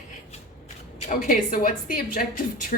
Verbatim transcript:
Okay, so what's the objective truth?